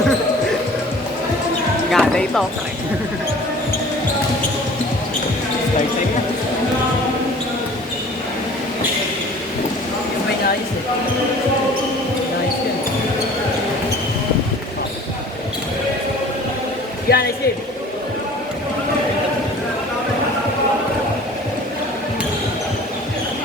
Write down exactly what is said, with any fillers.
Gada ito, pre. Starting na. Yung may ayos eh. Ayos yun. Yan, ayos yun.